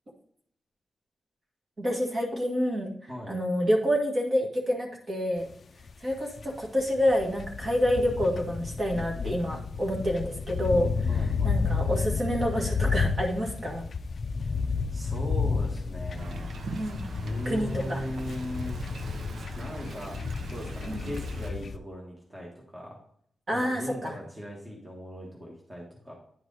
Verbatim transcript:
私最近、あはい。の、旅行に全然行けてなくて、それこそ今年ぐらいなんか海外旅行とかもしたいなって今思ってるんですけど、はいはい。なんかおすすめの場所とかありますか？そうですね。うー国とか。ん。なんか、どうですかね。景色がいいところに行きたいとか、なんかああ、そっか。文化が違いすぎておもろいところに行きたいとか。